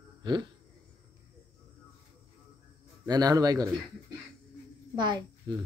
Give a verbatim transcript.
হুম না না ভাই করেন ভাই হুম